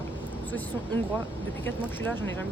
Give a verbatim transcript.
Saucisson hongrois. Depuis quatre mois que je suis là, j'en ai jamais